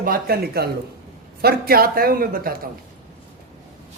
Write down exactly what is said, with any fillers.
बात का निकाल लो। फर्क क्या आता है वो मैं बताता हूँ।